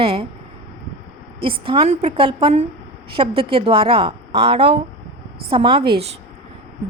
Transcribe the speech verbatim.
में स्थान प्रकल्पन शब्द के द्वारा आरव समावेश